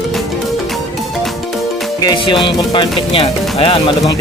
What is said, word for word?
Guys, yung compartment niya, ayan, malubang